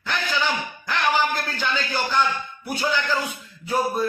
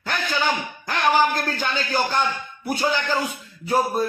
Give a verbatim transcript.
है शर्म है? आवाम के बीच जाने की औकात? पूछो जाकर उस जो